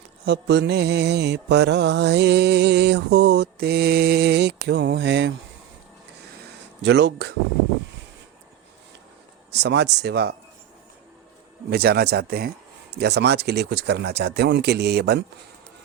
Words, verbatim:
अपने पराए होते क्यों हैं। जो लोग समाज सेवा में जाना चाहते हैं या समाज के लिए कुछ करना चाहते हैं, उनके लिए ये बंद